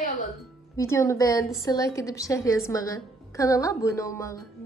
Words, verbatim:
Videonu beğendiyse like edip şərh yazmağı, kanala abone olmağı.